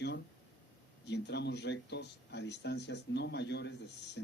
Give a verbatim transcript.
y entramos rectos a distancias no mayores de sesenta